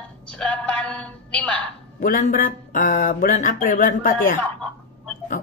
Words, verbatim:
delapan lima. Bulan berapa? Uh, bulan April, bulan empat ya?